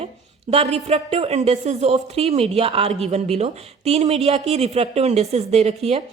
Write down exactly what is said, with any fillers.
The refractive इंडेसिस of three media are given below. तीन media की refractive इंडेसिस दे रखी है।